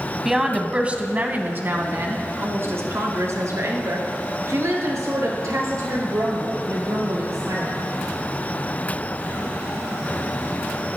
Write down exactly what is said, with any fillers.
Beyond a burst of merriment now and then, almost as ponderous as her anger, she lived in a sort of taciturn grumble, and a grumble of silence.